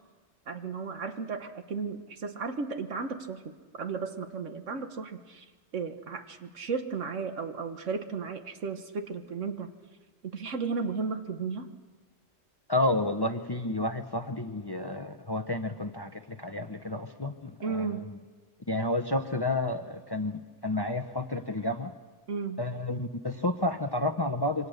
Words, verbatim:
عارف ان هو عارف انت اكن احساس، عارف انت انت عندك صاحب قبل بس ما اكمل، انت عندك صاحب آه، ع- ش- شيرت معاه او او شاركت معاه احساس فكره ان انت انت في حاجه هنا مهمه بتبنيها. اه والله في واحد صاحبي، آه، هو تامر، كنت حكيت لك عليه قبل كده اصلا. امم. آم، يعني هو الشخص ده كان كان معايا في فترة الجامعة. امم. آم، بالصدفة احنا اتعرفنا على بعض